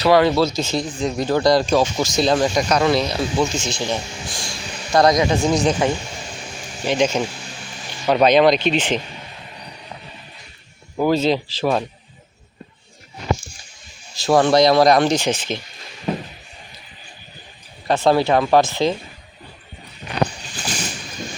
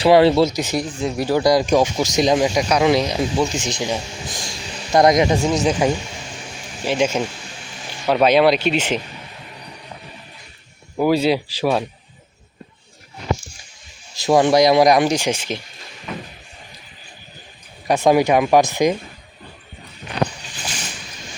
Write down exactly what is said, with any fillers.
সময় আমি বলতেছি যে ভিডিওটা আর কি অফ করছিলাম একটা কারণে, আমি বলতেছি সেটা। তার আগে একটা জিনিস দেখাই। এই দেখেন আমার ভাই আমারে কি দিছে, ওই যে সোহান সোহান ভাই আমার আম দিছে আজকে, কাঁচা মিঠা আম পারছে।